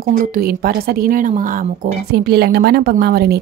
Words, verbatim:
kong lutuin para sa dinner ng mga amo ko. Simple lang naman ang pagmamarinate